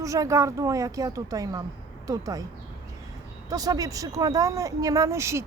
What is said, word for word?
duże gardło, jak ja tutaj mam, tutaj. To sobie przykładamy, nie mamy sit,